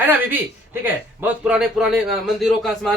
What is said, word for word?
है ना बीबी? ठीक है, बहुत पुराने पुराने मंदिरों का